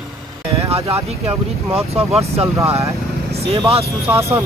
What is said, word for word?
आज़ादी के अमृत महोत्सव वर्ष चल रहा है। सेवा सुशासन